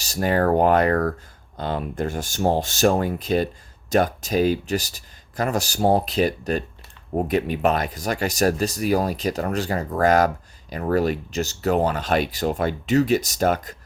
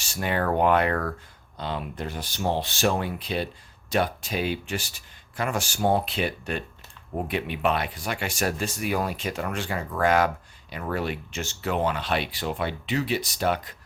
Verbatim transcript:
snare wire. Um, there's a small sewing kit, duct tape, just kind of a small kit that will get me by. Because like I said, this is the only kit that I'm just going to grab and really just go on a hike. So if I do get stuck,